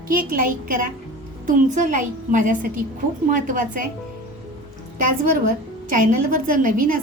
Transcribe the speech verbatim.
की एक लाईक करा. तुमचं लाईक माझ्यासाठी खूप महत्त्वाचं आहे. त्याचबरोबर चॅनलवर जर नवीन